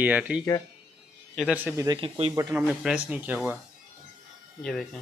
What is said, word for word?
ये है, ठीक है। इधर से भी देखें, कोई बटन हमने प्रेस नहीं किया हुआ, ये देखें।